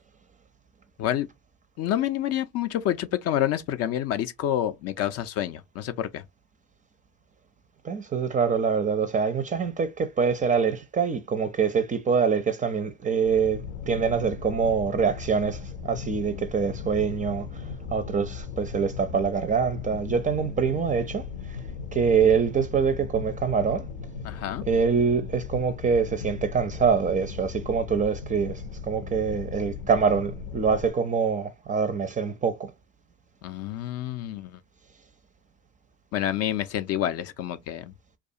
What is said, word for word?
Igual, no me animaría mucho por el chupe de camarones porque a mí el marisco me causa sueño. No sé por qué. Eso es raro, la verdad. O sea, hay mucha gente que puede ser alérgica y como que ese tipo de alergias también eh, tienden a ser como reacciones así de que te dé sueño, a otros pues se les tapa la garganta. Yo tengo un primo, de hecho, que él después de que come camarón, Ajá. él es como que se siente cansado de eso, así como tú lo describes. Es como que el camarón lo hace como adormecer un poco. Mm. Bueno, a mí me siento igual. Es como que